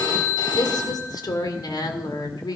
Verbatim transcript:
This was the story Nan learned